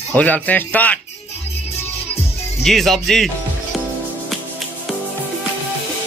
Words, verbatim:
हो जाते हैं स्टार्ट। जी साहब जी।